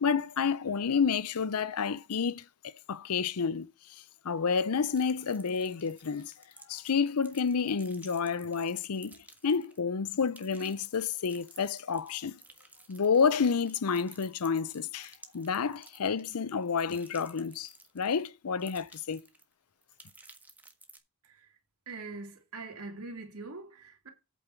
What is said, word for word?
but I only make sure that I eat it occasionally. Awareness makes a big difference. Street food can be enjoyed wisely, and home food remains the safest option. Both needs mindful choices. That helps in avoiding problems, right? What do you have to say? Yes, I agree with you.